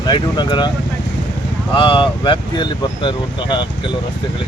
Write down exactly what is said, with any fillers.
ನಾಯ್ಡು ನಗರ ಆ ವ್ಯಾಪ್ತಿಯಲ್ಲಿ ಬರ್ತಾ ಇರುವಂತಹ ಕೆಲವು ರಸ್ತೆಗಳಿಗೆ